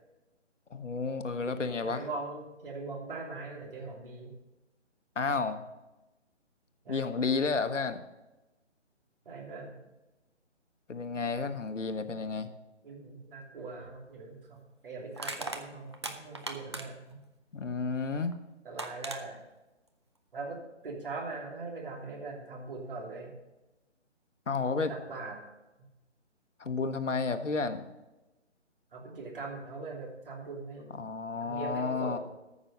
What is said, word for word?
โอ้โหเออแล้วเป็นไงวะอย่าไปมองอย่าไปมองใต้ไม้นะเดี๋ยวเจอของดีอ้าวมีของดีด้วยเหรอเพื่อนใช่เพื่อนเป็นยังไงเพื่อนของดีเนี่ยเป็นยังไงอืมน่ากลัวอย่าไปเขาใครอย่าไปกล้าจับเขาเขาตีนะเพื่อนอืมอันตรายได้แล้วก็ตื่นเช้ามาให้ไปทำให้เพื่อนทำบุญก่อนเลยเอาไปตักบาตรทำบุญทำไมอ่ะเพื่อนเอาเป็นกิจกรรมของเขาเพื่อนทำบุญให้อ๋อเรียนให้เขา